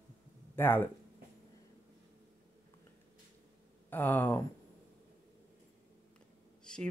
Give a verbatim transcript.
ballot. Um, she